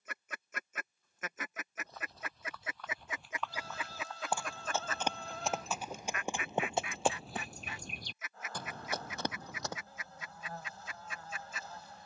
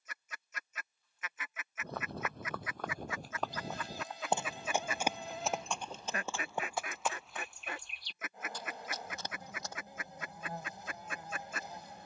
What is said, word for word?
(no speech)